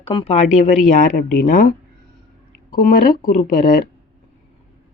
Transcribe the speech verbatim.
பாடியவர் யார் அப்படின்னா குமர குருபரர்.